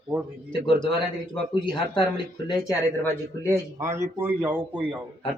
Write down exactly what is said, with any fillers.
ਹੋਰ ਵੀ ਤੇ ਗੁਰਦੁਆਰਿਆਂ ਦੇ ਵਿੱਚ ਬਾਪੂ ਜੀ ਹਰ ਧਰਮ ਲਈ ਖੁੱਲੇ ਚਾਰੇ ਦਰਵਾਜ਼ੇ ਖੁੱਲੇ ਆ ਜੀ? ਹਾਂ ਜੀ, ਕੋਈ ਆਓ ਕੋਈ ਆਓ।